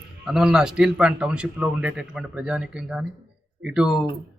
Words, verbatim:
అందువలన steel plant టౌన్షిప్లో ఉండేటటువంటి ప్రజానికం కానీ ఇటు